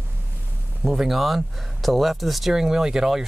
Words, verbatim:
Moving on, to the left of the steering wheel, you get all your